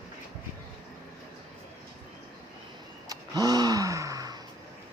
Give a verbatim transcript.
(no speech)